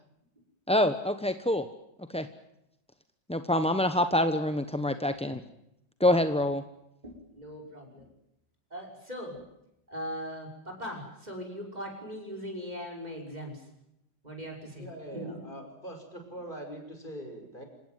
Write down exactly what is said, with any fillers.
Oh, okay, cool. Okay, no problem. I'm going to hop out of the room and come right back in. Go ahead, Raul. No problem. Uh, so, uh, Papa, so you caught me using A I on my exams. What do you have to say? Yeah, yeah, yeah. Uh, first of all, I need to say thank